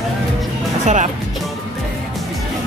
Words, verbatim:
Masarap.